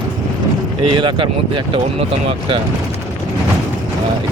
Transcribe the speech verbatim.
এই এলাকার মধ্যে একটা অন্যতম একটা